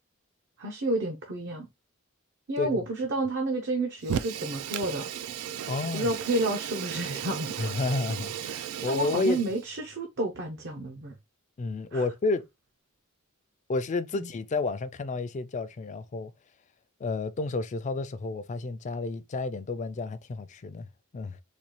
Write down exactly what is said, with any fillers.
还是有点不一样。因为对。我不知道它那个蒸鱼豉油是怎么做的，不知道哦。配料是不是这样的。但我我我也好像没吃出豆瓣酱的味儿。嗯，我是我是自己在网上看到一些教程，然后呃动手实操的时候，我发现加了一加一点豆瓣酱还挺好吃的。嗯。